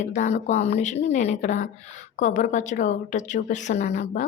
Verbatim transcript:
దాని కాంబినేషన్ నేను ఇక్కడ కొబ్బరి పచ్చడి ఒకటి చూపిస్తున్నాను అబ్బా.